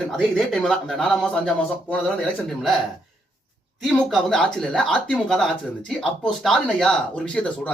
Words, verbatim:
அதே இதே டைம்ல தான் அந்த நாலாம் மாசம் அஞ்சாம் மாசம் போன தடவை எலெக்ஷன் டைம்ல திமுக வந்து ஆட்சியில் இல்ல அதிமுக தான் ஆட்சியில் இருந்துச்சு. அப்போ ஸ்டாலின் ஐயா ஒரு விஷயத்த சொல்றாங்க.